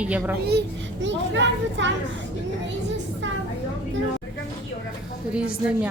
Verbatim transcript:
євро. Різне м'ясо.